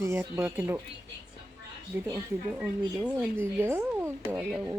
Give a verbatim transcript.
Iyak ba kilo? Bidoon, bidoon, bidoon, bidoon. Kala mo.